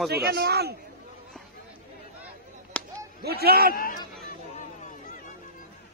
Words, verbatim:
Second one. Good shot.